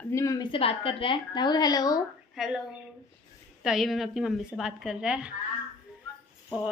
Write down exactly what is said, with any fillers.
अपनी मम्मी से बात कर रहा है। Rahul hello hello. तो ये मैं अपनी मम्मी से बात कर रहा है।